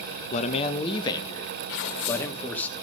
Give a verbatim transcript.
Let a man leave anger. Let him forsake